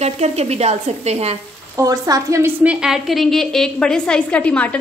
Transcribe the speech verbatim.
Cut करके भी डाल सकते हैं। और साथ ही हम इसमें ऐड करेंगे एक बड़े साइज का टमाटर